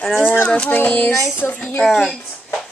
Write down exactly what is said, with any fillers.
Another one of those thingies. Nice of you here, uh, kids.